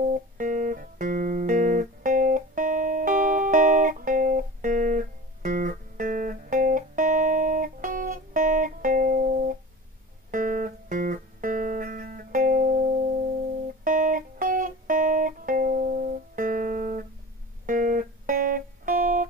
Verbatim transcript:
(no speech)